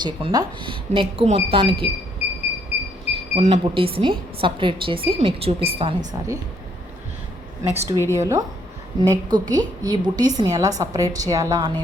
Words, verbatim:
చేయకుండా నెక్ మొత్తానికి ఉన్న బుటీస్ని సపరేట్ చేసి మీకు చూపిస్తాను ఈసారి. నెక్స్ట్ వీడియోలో నెక్కి ఈ బుటీస్ని ఎలా సపరేట్ చేయాలా అనే